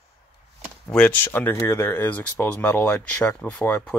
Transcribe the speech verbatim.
which under here there is exposed metal. I checked before I put